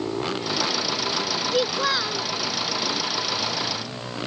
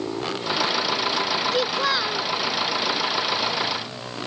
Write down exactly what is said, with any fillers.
Di qua!